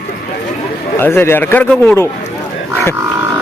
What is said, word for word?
അത് ശരി, ഇടക്കിടക്ക് കൂടും.